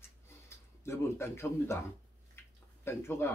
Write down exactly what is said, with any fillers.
여러분 땡초입니다. 땡초가